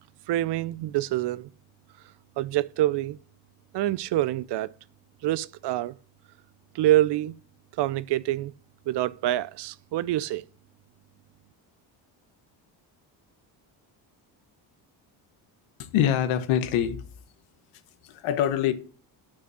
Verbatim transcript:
framing decision objectively, and ensuring that risks are clearly communicating without bias. What do you say? Yeah, definitely. I totally